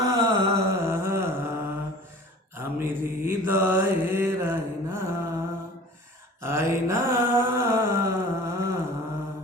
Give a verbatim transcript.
আমি হৃদয়ের আয়না আয়না